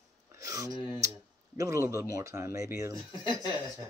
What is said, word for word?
Mm. Give it a little bit more time, maybe it'll...